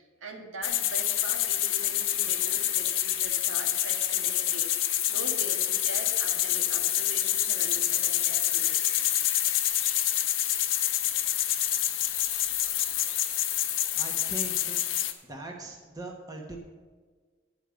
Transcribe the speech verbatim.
And that breakfast equipment menus reduce the start price in any case. No fears, we share observ- observations and understand and share feelings. I think that's the ultimate